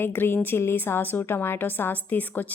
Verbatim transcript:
green chilli sauce, tomato sauce తీసుకొచ్చి